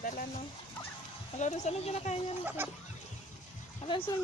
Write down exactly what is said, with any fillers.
Dala no. Halo, Rizal, ang kinakain niya nito. Halo, Rizal.